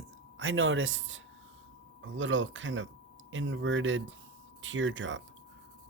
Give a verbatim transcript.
I noticed a little kind of inverted teardrop